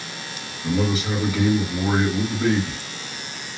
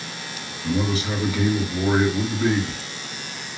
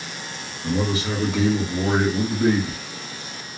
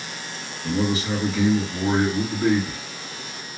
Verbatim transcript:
The mothers have a game of war hit with the baby.